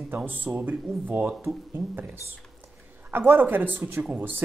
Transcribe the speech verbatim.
então sobre o voto impresso. Agora eu quero discutir com você